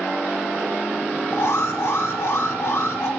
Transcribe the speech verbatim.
(no speech)